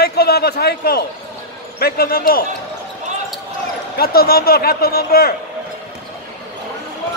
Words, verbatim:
자기 거 막어, 자기 거. Make the number. Got the number, got the number.